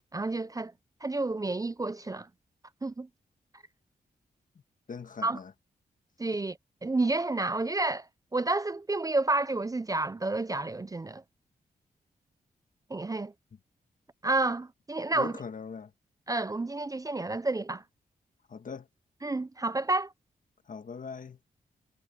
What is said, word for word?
然后就他他就免疫过去了。真狠啊！对，你觉得很难？我觉得我当时并没有发觉我是甲得了甲流，真的。很很啊，今天那我有们可能了。嗯，我们今天就先聊到这里吧。好的，嗯，好，拜拜。好，拜拜。